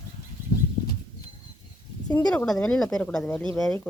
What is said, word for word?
சிந்திடக்கூடாது, வெளியில் போயிடக்கூடாது. வெளி வெரி குட்.